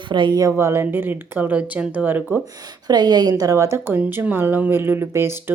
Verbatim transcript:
fry అవ్వాలండి, red colour వచ్చేంత వరకు ఫ్రై అయిన తర్వాత కొంచెం అల్లం వెల్లుల్లి పేస్ట్,